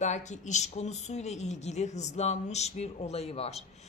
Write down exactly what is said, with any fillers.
belki iş konusuyla ilgili hızlanmış bir olayı var.